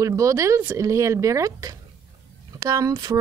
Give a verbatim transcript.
والبودلز اللي هي البرك come from